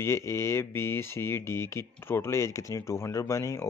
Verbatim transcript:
ये A B C D की total as कितनी टू हंड्रेड बनी।